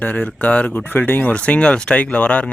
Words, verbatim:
இருக்கார் good fielding ஒரு single ஸ்ட்ரைக்கில் வராருங்க.